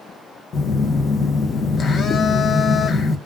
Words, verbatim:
(no speech)